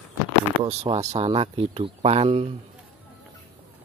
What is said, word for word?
untuk suasana kehidupan